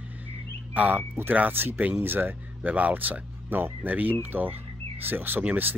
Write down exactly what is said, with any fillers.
a utrácí peníze ve válce. No, nevím, to si osobně myslím.